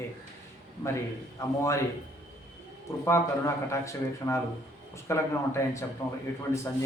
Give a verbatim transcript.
మరి అమ్మవారి కృపా కరుణా కటాక్ష వీక్షణాలు పుష్కలంగా ఉంటాయని చెప్పడం ఎటువంటి సందేహం